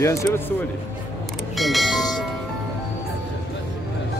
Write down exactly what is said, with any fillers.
Bien sûr, c'est